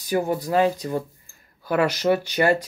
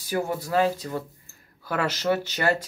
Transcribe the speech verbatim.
все, вот знаете, вот хорошо, тщательно.